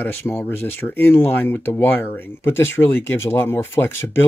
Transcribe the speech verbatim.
a small resistor in line with the wiring, but this really gives a lot more flexibility